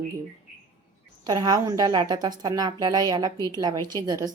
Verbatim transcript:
घेऊ. तर हा उंडा लाटत असताना आपल्याला याला पीठ लावायची गरज